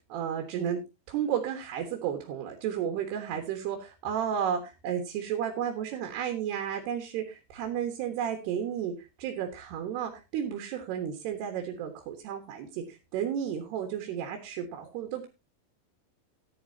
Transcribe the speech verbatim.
呃，只能通过跟孩子沟通了，就是我会跟孩子说，哦，呃，其实外公外婆是很爱你啊，但是他们现在给你这个糖啊，并不适合你现在的这个口腔环境，等你以后就是牙齿保护的都